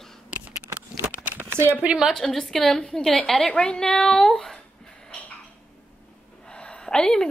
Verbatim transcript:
So yeah, pretty much I'm just gonna I'm gonna edit right now. I didn't even